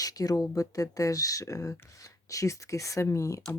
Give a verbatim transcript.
робите теж чистки самі.